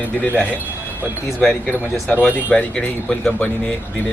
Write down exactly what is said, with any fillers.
दिलेले आहे, पण तीस बॅरिकेड म्हणजे सर्वाधिक बॅरिकेड हे इपल कंपनीने दिले